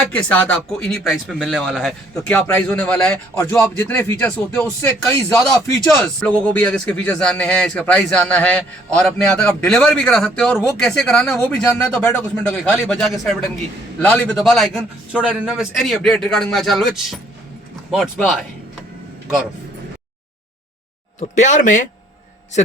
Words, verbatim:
के साथ आपको इन्हीं प्राइस पे मिलने वाला है। तो क्या प्राइस होने वाला है और जो आप जितने फीचर्स होते हो उससे कई ज्यादा फीचर्स, लोगों को भी अगर इसके फीचर्स जानने हैं, इसका प्राइस जानना है और अपने यहाँ तक आप डिलीवर भी करा सकते हो और वो कैसे कराना है वो भी जानना है, तो बैठो कुछ मिनटों के खाली बजा के सब्सक्राइब बटन की लाली पे दबा icon so that you never miss any update regarding my channel which modes bye गौरव। तो प्यार में